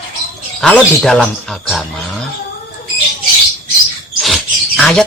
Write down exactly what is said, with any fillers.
Kalau di dalam agama ayat